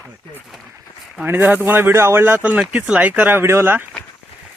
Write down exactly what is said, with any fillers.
आणि जर तुम्हाला व्हिडिओ आवडला तर नक्कीच लाईक करा व्हिडिओला